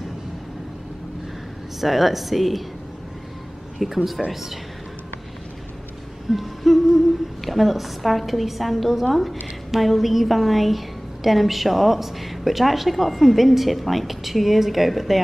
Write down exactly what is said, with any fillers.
So let's see who comes first. Got my little sparkly sandals on, my Levi denim shorts, which I actually got from Vinted like two years ago, but they